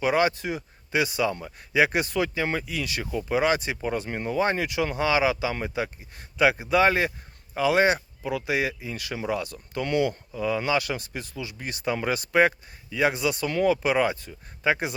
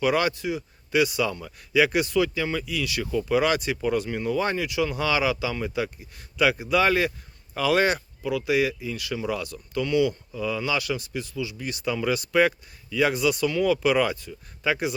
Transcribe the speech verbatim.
операцію те саме, як і сотнями інших операцій по розмінуванню Чонгара там і так, так далі, але проте іншим разом. Тому е, нашим спецслужбістам респект як за саму операцію, так і за